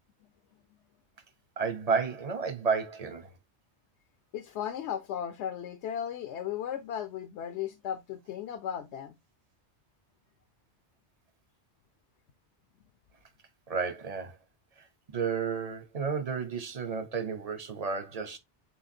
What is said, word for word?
I'd buy, you know, I'd buy ten. It's funny how flowers are literally everywhere, but we barely stop to think about them. Right? Yeah. They're, you know, they're these, you know, tiny works of art, just